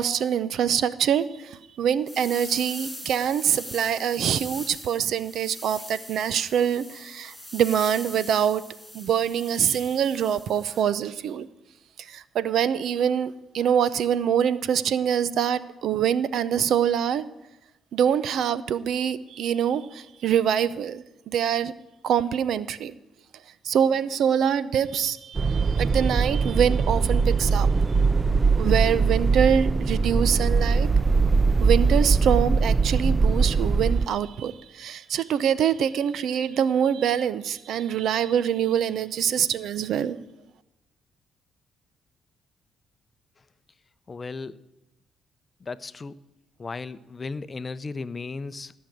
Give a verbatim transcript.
Coastal infrastructure, wind energy can supply a huge percentage of that natural demand without burning a single drop of fossil fuel. But when even, you know, what's even more interesting is that wind and the solar don't have to be, you know, revival. They are complementary. So when solar dips at the night, wind often picks up. Where winter reduce sunlight, winter storm actually boost wind output. So together they can create the more balanced and reliable renewable energy system as well. Well, that's true. While wind energy remains